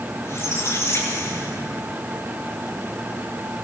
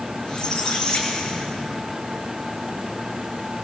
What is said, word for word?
(no speech)